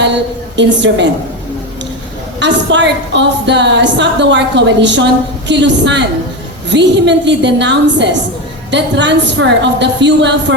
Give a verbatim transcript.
instrument. As part of the Stop the War Coalition, Kilusan vehemently denounces the transfer of the fuel for